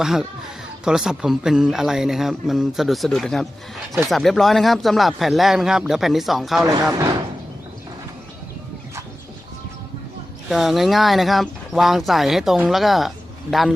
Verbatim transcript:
โทรศัพท์ผมเป็นอะไรนะครับมันสะดุดสะดุดนะครับเสร็จสับเรียบร้อยนะครับสำหรับแผ่นแรกนะครับเดี๋ยวแผ่นที่สองเข้าเลยครับก็ง่ายๆนะครับวางใส่ให้ตรงแล้วก็ดัน